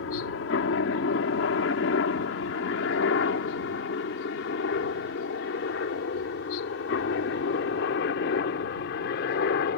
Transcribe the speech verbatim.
(no speech)